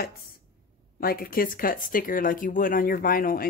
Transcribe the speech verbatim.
like a Kiss Cut sticker like you would on your vinyl, and